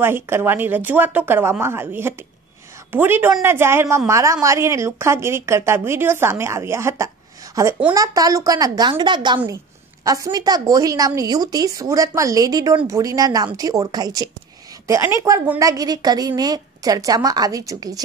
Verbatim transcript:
કાર્યવાહી કરવાની રજૂઆતો કરવામાં આવી હતી. ભૂરીડોણના જાહેરમાં મારામારી અને લુખ્ખાગીરી કરતા વિડીયો સામે આવ્યા હતા. હવે ઉના તાલુકાના ગાંગડા ગામની અસ્મિતા ગોહિલ નામની યુવતી સુરતમાં લેડી ડોન ભૂરીના નામથી ઓળખાય છે. તે અનેકવાર ગુંડાગીરી કરીને ચર્ચામાં આવી ચૂકી છે.